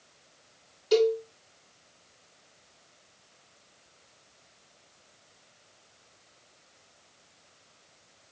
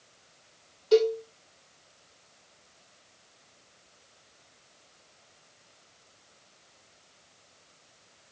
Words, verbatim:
(no speech)